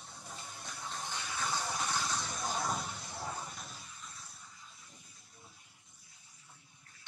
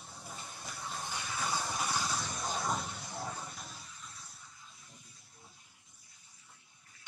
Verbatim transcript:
(no speech)